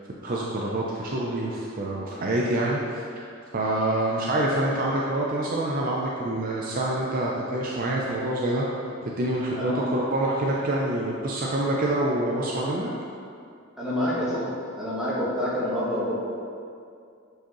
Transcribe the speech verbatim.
في اتخاذ قرارات في شغلي وفي وفي حياتي يعني. فمش عارف هل أنت عندك الوقت مثلًا، هل عندك ال الساعة إن أنت تتناقش معايا في موضوع زي ده، تدّيني من خبراتك وربما أحكي لك يعني قصة كاملة كده و وأسمع منّك؟ أنا معاك يا صاحبي، أنا معاك وبتاعك النهارده وبُكرة.